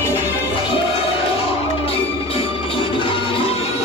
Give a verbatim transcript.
(no speech)